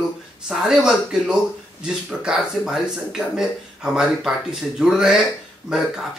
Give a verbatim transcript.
सारे वर्ग के लोग जिस प्रकार से भारी संख्या में हमारी पार्टी से जुड़ रहे हैं, मैं काफी